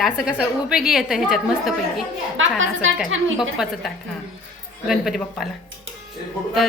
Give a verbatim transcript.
असं कसं उपयोगी येतं ह्याच्यात मस्तपैकी छान असं काय बाप्पाचं ताट हा गणपती बाप्पाला तर